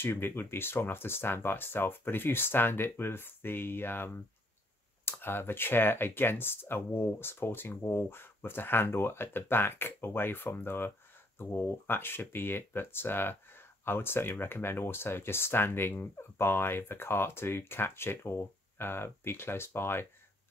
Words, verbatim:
assumed it would be strong enough to stand by itself. But if you stand it with the um, uh, the chair against a wall, supporting wall, with the handle at the back away from the the wall, that should be it. But uh, I would certainly recommend also just standing by the cart to catch it, or uh, be close by